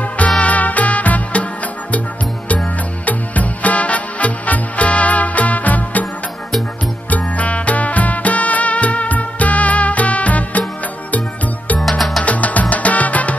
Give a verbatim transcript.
(no speech)